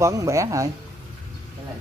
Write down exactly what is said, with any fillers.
Vấn bé hả?